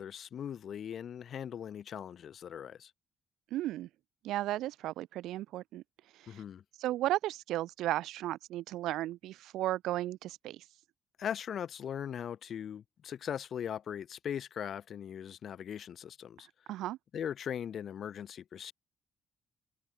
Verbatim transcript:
smoothly and handle any challenges that arise. Mm. Yeah, that is probably pretty important. Mhm. So, what other skills do astronauts need to learn before going to space? Astronauts learn how to successfully operate spacecraft and use navigation systems. Uh huh. They are trained in emergency procedures